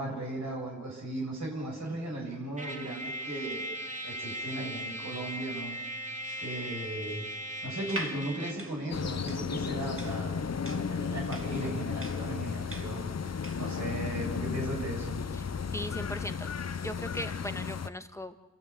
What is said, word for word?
barrera o algo así, no sé, como ese regionalismo grande que existe allá en Colombia, ¿no? Que, no sé, como que uno crece con eso, no sé por qué será, o sea, la familia, generación, generación, no sé, ¿qué piensas de eso? Sí, cien por ciento. Yo creo que, bueno, yo conozco